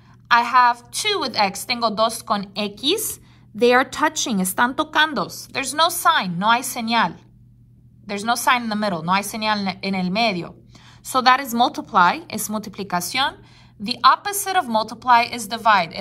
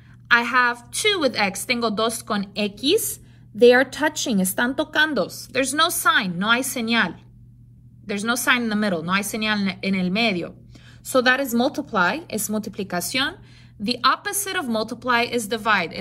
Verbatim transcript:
I have two with X. Tengo dos con X. They are touching. Están tocando. There's no sign. No hay señal. There's no sign in the middle. No hay señal en el medio. So that is multiply. Es multiplicación. The opposite of multiply is divide.